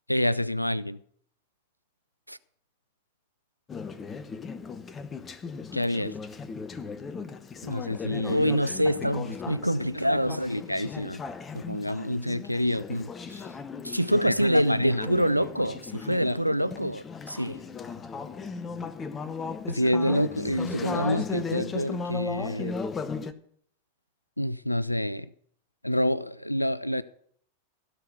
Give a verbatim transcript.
Eh, asesinó a alguien. You can't go, can't be too much, you can't be too little, gotta be somewhere in the middle, you know, like the Goldilocks. She had to try everybody's thing before she finally got to that area where she finally talking, you know, it might be a monologue this time, sometimes it is just a monologue, you know, but we just... No sé, Ro, lo, lo